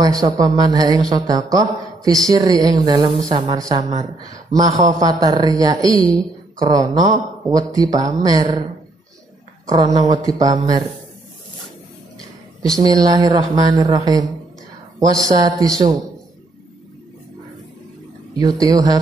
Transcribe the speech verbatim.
sapa man ha ing sedekah fisiri ing dalem samar-samar makhafatar riyai krana wedi pamer krana wedi pamer. Bismillahirrahmanirrahim. Wasatisu yutiuha